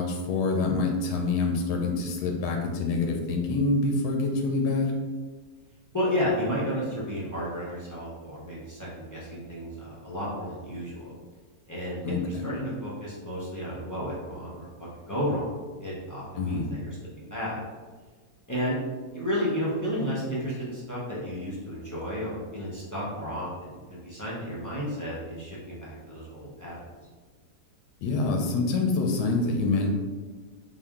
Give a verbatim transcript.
for that might tell me I'm starting to slip back into negative thinking before it gets really bad? Well, yeah, you might notice you're being harder on yourself or maybe second guessing things uh, a lot more than usual. And if you're Okay. starting to focus mostly on what went wrong or what could go wrong, it often means that Mm-hmm. you're slipping back. And you really, you know, feeling less interested in stuff that you used to enjoy or feeling stuck more often can be signs that your mindset is shifting back to those old patterns. Yeah, sometimes those signs that you meant